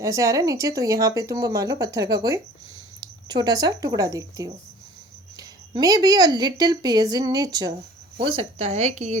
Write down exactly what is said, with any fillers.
ऐसे आ रहा है नीचे, तो यहाँ पे तुम मान लो पत्थर का कोई छोटा सा टुकड़ा देखती हो। May be a little page in nature, हो सकता है कि ये